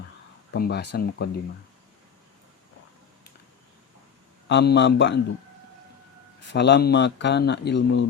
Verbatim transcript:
pembahasan muqaddimah. Amma ba'du, falamma kana ilmul